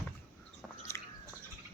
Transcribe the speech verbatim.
(no speech)